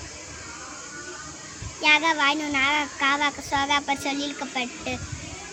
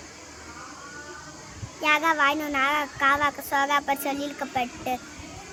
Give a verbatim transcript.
யாகா why நோனாக காவாக்க சோகா per சொல்லியிருக்கப்பட்டு